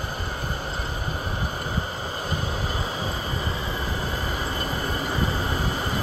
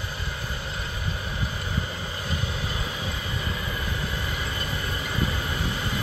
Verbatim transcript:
(no speech)